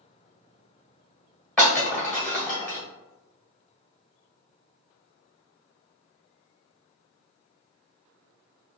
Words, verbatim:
(no speech)